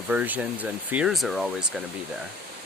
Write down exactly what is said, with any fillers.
Aversions and fears are always going to be there.